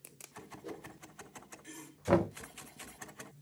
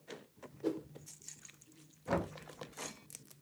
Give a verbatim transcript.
(no speech)